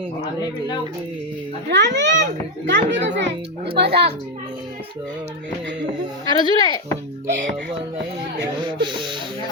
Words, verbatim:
আরো জোরে